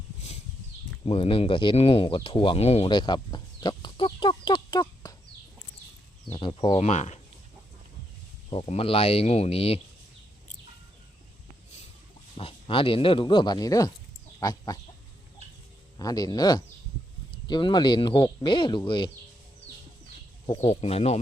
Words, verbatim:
มือหนึ่งก็เห็นงูก็ถ่วงงูได้ครับจอกจอกจอกจอกจอกอยากให้พอมาพอก็มันไล่งูนี้ไปหาเด่นเด้อลูกเด้อบัดนี้เด้อไปไปหาเด่นเด้อที่มันมาเล่นหกเด้ลูกเอ้ยหกหกไหนเนาะ